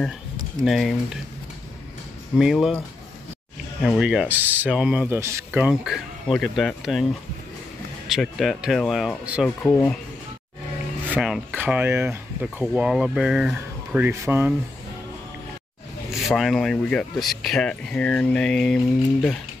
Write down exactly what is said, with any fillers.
named Mila. And we got Selma the skunk. Look at that thing. Check that tail out. So cool. Found Kaya the koala bear. Pretty fun. Finally, we got this cat here named